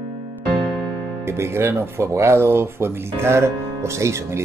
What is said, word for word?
Belgrano fue abogado, fue militar o se hizo militar.